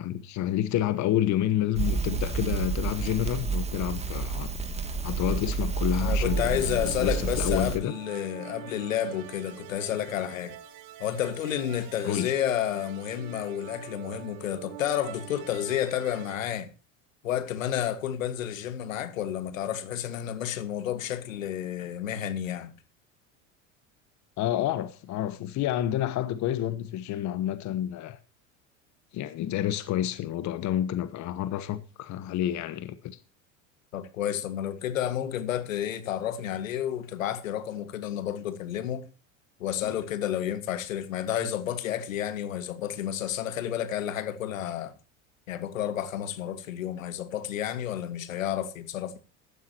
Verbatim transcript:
خليك تلعب أول يومين، لازم تبدأ كده تلعب جنرال أو تلعب ع- عضلات جسمك كلها انا كنت عشان عايز اسالك لسه في بس الأول كده. قبل قبل اللعب وكده، كنت عايز اسالك على حاجه. هو انت بتقول ان قول. التغذيه مهمه والاكل مهم وكده، طب تعرف دكتور تغذيه تابع معاه وقت ما انا اكون بنزل الجيم معاك، ولا ما تعرفش، بحيث ان احنا نمشي الموضوع بشكل مهني يعني؟ اه اعرف اعرف وفي عندنا حد كويس برضه في الجيم عامة، آه، يعني دارس كويس في الموضوع ده، ممكن ابقى اعرفك عليه يعني وكده. طب كويس. طب ما لو كده ممكن بقى ت- ايه تعرفني عليه وتبعت لي رقمه كده، انا برضه اكلمه واساله كده لو ينفع اشترك معاه. ده هيظبط لي اكلي يعني، وهيظبط لي مثلا، أصل انا خلي بالك اقل حاجه اكلها يعني باكل اربع خمس مرات في اليوم، هيظبط لي يعني ولا مش هيعرف يتصرف؟